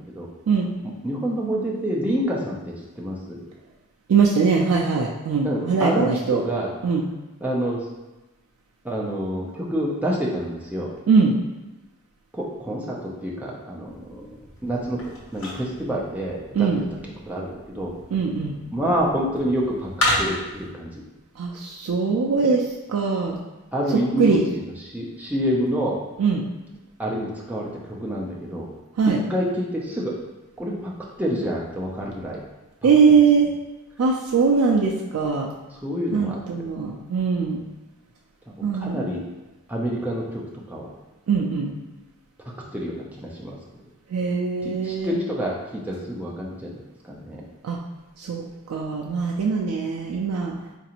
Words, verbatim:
けど、うん、日本のモデルでリンカさんって知ってます？いましたね、はいはい、うん、あの人が、うん、あのあの曲出してたんですよ、うん、コ, コンサートっていうかあの夏の何フェスティバルで歌ってた曲があるんだけど、うんうん、まあ本当によくパックしてるっていう感じ。あ、そうですか。あるイメージの シーエム の、うん、あれに使われた曲なんだけど、はい、一回聴いてすぐこれパクってるじゃんって分かるぐらい。えー、あ、そうなんですか。そういうのがあったけど、うん、多分かなりアメリカの曲とかは、うんうん、パクってるような気がします。へー、知ってる人が聴いたらすぐ分かっちゃうんですかね。あ、そうか。まあでもね、今